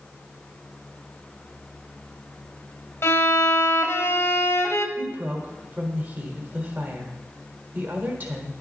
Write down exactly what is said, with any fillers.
broke from the heat of the fire. The other ten